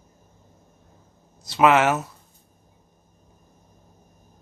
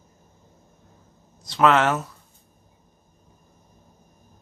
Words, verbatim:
Smile.